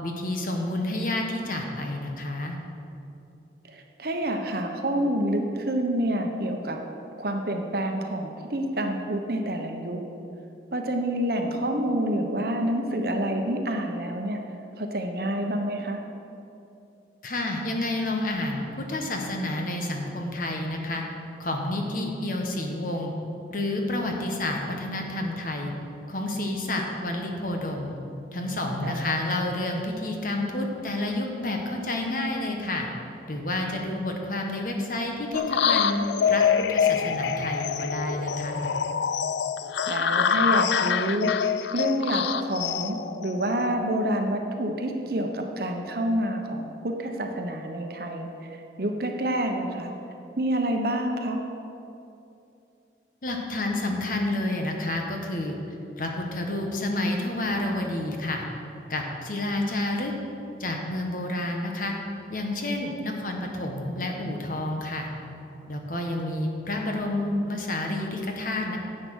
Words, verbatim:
วิธีส่งบุญให้ญาติที่จากไปนะคะถ้าอยากหาข้อมูลลึกขึ้นเนี่ยเกี่ยวกับความเปลี่ยนแปลงของพิธีกรรมพุทธในแต่ละยุคพอจะมีแหล่งข้อมูลหรือว่าหนังสืออะไรที่อ่านแล้วเนี่ยเข้าใจง่ายบ้างไหมคะค่ะยังไงลองอ่านพุทธศาสนาในสังคมไทยนะคะของนิธิเอียวศรีวงศ์หรือประวัติศาสตร์วัฒนธรรมไทยของศรีศักดิ์วัลลิโพดมทั้งสองนะคะเล่าเรื่องพิธีกรรมพุทธแต่ละยุคแบบเข้าใจง่ายเลยค่ะหรือว่าจะดูบทความในเว็บไซต์พิพิธภัณฑ์พระพุทธศาสนาไทยก็ได้เลยค่ะ แล้วถ้าอยากรู้เรื่องหลักของหรือว่าโบราณวัตถุที่เกี่ยวกับการเข้ามาของพุทธศาสนาในไทยยุคแรกๆนะคะมีอะไรบ้างคะหลักฐานสำคัญเลยนะคะก็คือพระพุทธรูปสมัยทวารวดีค่ะกับศิลาจารึกจากเมืองโบราณนะคะอย่างเช่นนครปฐมและอู่ทองค่ะแล้วก็ยังมีพระบรมสารีริกธาตุนะ